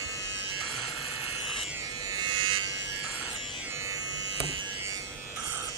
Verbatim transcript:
(no speech)